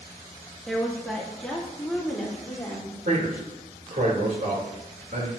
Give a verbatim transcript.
There was but just room enough for them. Readers, Craig will stop.